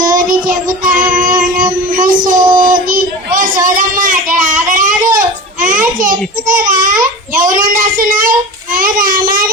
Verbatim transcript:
చెబుతానమ్మ సోది. ఓ సోదమ్మ ఆగరాదు చెప్పుతారా? ఎవరు వస్తున్నావు? రామారావు.